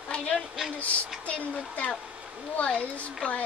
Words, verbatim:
I don't understand what that was, but